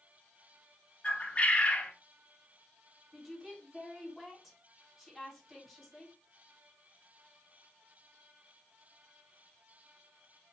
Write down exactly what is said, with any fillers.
Did you get very wet? She asked anxiously.